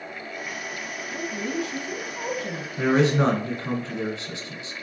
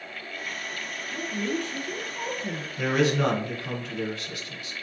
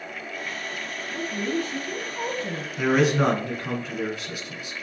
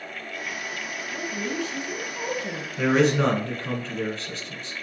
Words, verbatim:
There is none who come to their assistance.